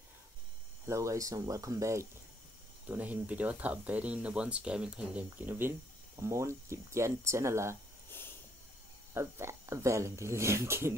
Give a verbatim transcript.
Hello guys and welcome back. Tôi nay hình video thợ về đi nó vẫn sẽ mình hành làm kỹ nó vin môn chụp chân sẽ là là về làm kỹ làm kỹ